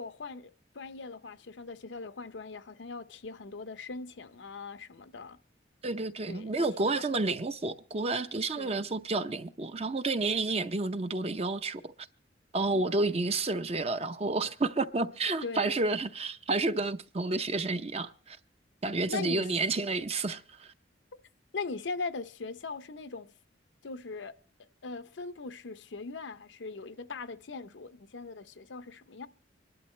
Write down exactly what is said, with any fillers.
我换专业的话，学生在学校里换专业，好像要提很多的申请啊什么的。对对对，没有国外这么灵活，国外就相对来说比较灵活，然后对年龄也没有那么多的要求。然后我都已经四十岁了，然后还对，是还是跟普通的学生一样，感觉自己那你又年轻了一次。那你现在的学校是那种，就是呃分布式学院，还是有一个大的建筑？你现在的学校是什么样？